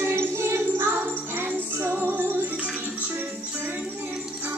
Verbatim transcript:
Turned him out, and so the teacher turned him out.